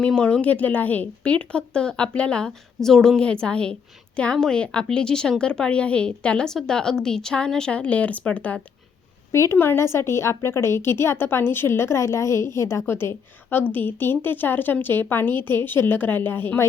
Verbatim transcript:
मी मळून घेतलेलं आहे. पीठ फक्त आपल्याला जोडून घ्यायचं आहे. त्यामुळे आपली जी शंकरपाळी आहे त्यालासुद्धा अगदी छान अशा लेयर्स पडतात. पीठ मळण्यासाठी आपल्याकडे किती आता पाणी शिल्लक राहिले आहे हे दाखवते. अगदी तीन ते चार चमचे पाणी इथे शिल्लक राहिले आहे.